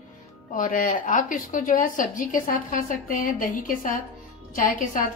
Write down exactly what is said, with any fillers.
और आप इसको जो है सब्जी के साथ खा सकते हैं, दही के साथ, चाय के साथ